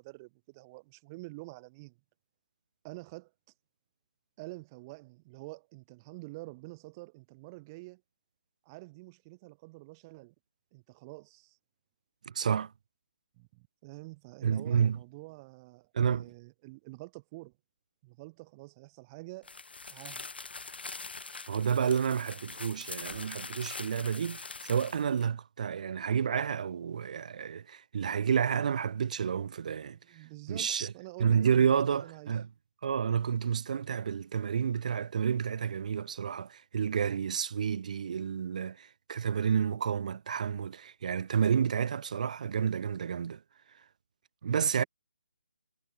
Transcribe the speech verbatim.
مدرب وكده، هو مش مهم اللوم على مين. انا خدت قلم فوقني، اللي هو انت الحمد لله ربنا ستر، انت المره الجايه عارف دي مشكلتها لا قدر الله شلل، انت خلاص صح. فاهم. فاللي هو م- م. الموضوع انا آه، ال- الغلطه بفوره، الغلطه خلاص هيحصل حاجه عاهد. هو ده بقى اللي انا ما حبيتهوش، يعني انا ما حبيتهوش في اللعبه دي، سواء انا اللي كنت يعني هجيب عاهه او يعني اللي هيجي لي عاهه، انا ما حبيتش العنف ده يعني. مش بالظبط، انا قلت يعني دي خلاص ده اللي رياضه. انا عايزه. اه انا كنت مستمتع بالتمارين بتاع التمارين بتاعتها جميله بصراحه، الجري السويدي ال... كتمارين المقاومه التحمل، يعني التمارين بتاعتها بصراحه جامده جامده جامده. بس يعني